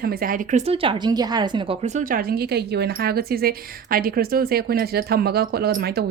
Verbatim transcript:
ꯊꯝꯃꯤꯁꯦ ꯍꯥꯏꯗꯤ crystal ꯆꯥꯔꯖꯤꯡꯒꯤ ꯍꯥꯏꯔꯁꯤꯅꯀꯣ crystal ꯆꯥꯔꯖꯤꯡꯒꯤ ꯀꯩꯒꯤ ꯑꯣꯏꯅ ꯍꯥꯏꯔꯒ ꯁꯤꯁꯦ ꯍꯥꯏꯗꯤ ꯈ꯭ꯔꯤꯁꯇꯦꯜꯁꯦ ꯑꯩꯈꯣꯏꯅ ꯁꯤꯗ ꯊꯝꯃꯒ ꯈꯣꯠꯂꯒ ꯑꯗꯨꯃꯥꯏꯅ ꯇꯧꯕ